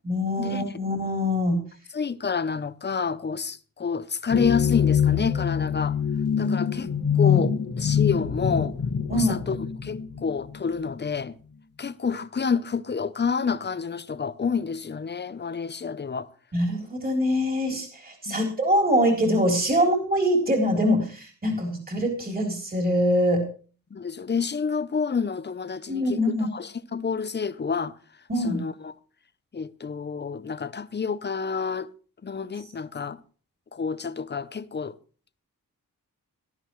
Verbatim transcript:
で、暑いからなのか、こう、すこう疲れやすいんですかね、体が。だから結構塩もお砂糖も結構取るので、結構ふくや、ふくよかな感じの人が多いんですよね、マレーシアでは。なるほどね。し砂糖も多いけど、お塩もいいっていうのは、でも、なんかわかる気がする。なんですよ。で、シンガポールのお友達に聞くと、シンガポール政府は、うん。その、えっと、なんかタピオカのね、なんか紅茶とか結構